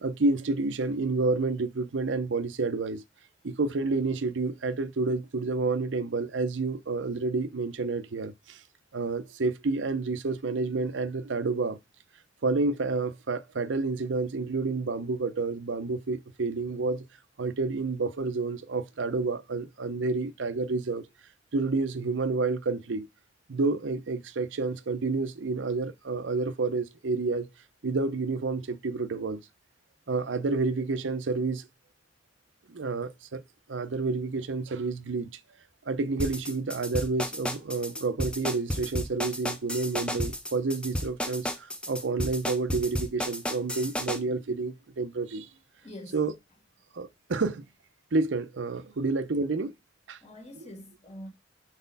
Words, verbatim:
a key institution in government recruitment and policy advice. Eco-friendly initiative at Tud- Tuljabhavani temple, as you uh, already mentioned it here. Uh, safety and resource management at the Tadoba. Following fa- uh, fa- fatal incidents, including bamboo cutters, bamboo fa- failing, was halted in buffer zones of Tadoba and Andheri tiger reserves to reduce human-wild conflict. Though e- extractions continues in other uh, other forest areas without uniform safety protocols. Uh, other verification service uh, ser- Other verification service glitch. A technical issue with the other ways of uh, property registration service in Pune and Mumbai causes disruptions of online property verification, prompting manual filling temporarily. Yes. So, uh, please, con- uh, would you like to continue? Uh, yes, yes. Uh,